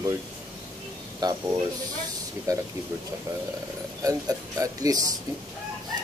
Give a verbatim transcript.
keyboard. Tapos, gitara keyboard. Saka, and at, at least,